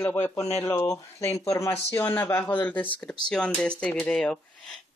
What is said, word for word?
Le voy a poner lo, la información abajo de la descripción de este video.